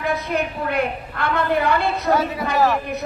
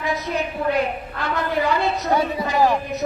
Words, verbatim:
শেরপুরে আমাদের অনেক শহীদ ভাইকে